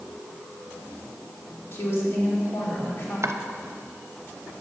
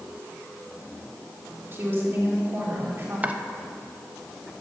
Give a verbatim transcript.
She was sitting in the corner on a truck.